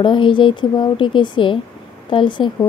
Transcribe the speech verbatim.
बड़ हो जाइथिबो आउ टिके से ताल से